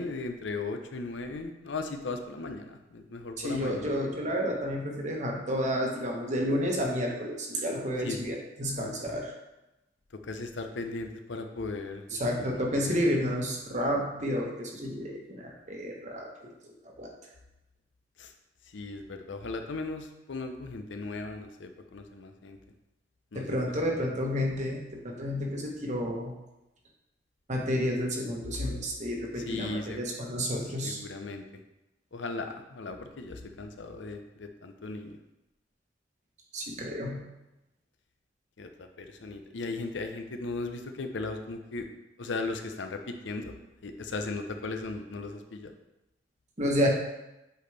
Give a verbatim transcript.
entre ocho y nueve. No, así todas por la mañana. Es mejor por la Sí, yo, mañana. yo, yo la verdad también prefiero dejar todas, digamos, de lunes a miércoles, y ya el jueves Sí, bien, descansar. tocas estar pendientes para poder Exacto, descansar. toca escribirnos rápido, que eso sí llena re rápido, aguanta. Sí, es verdad. Ojalá también nos pongan con gente nueva, no sé, para conocer más gente. De No sé. pronto, de pronto gente, de pronto gente que se tiró materias del segundo semestre y repetirá Sí, materias se- con nosotros. seguramente. Ojalá, ojalá, porque ya estoy cansado de, de tanto niño. Sí, creo. Que otra personita. Y hay gente, hay gente, ¿no has visto que hay pelados como que, o sea, los que están repitiendo? Y, o sea, se nota cuáles son, no los has pillado. Los de